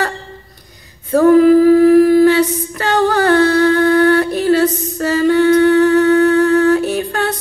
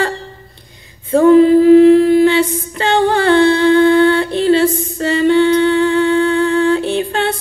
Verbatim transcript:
ثم استوى إلى السماء